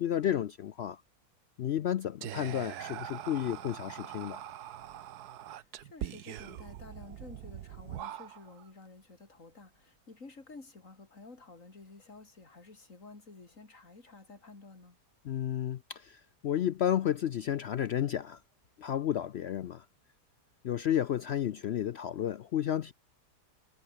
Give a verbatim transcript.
遇到这种情况，你一般怎么判断是不是故意混淆视听的？甚至这种带大量证据的长文确实容易让人觉得头大。你平时更喜欢和朋友讨论这些消息，还是习惯自己先查一查再判断呢？嗯，我一般会自己先查查真假，怕误导别人嘛。有时也会参与群里的讨论，互相提